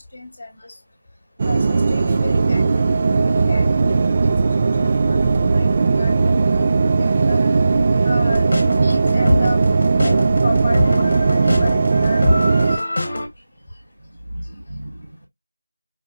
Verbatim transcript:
persistence and the s- consistency and can execute that uh, techniques and the property property that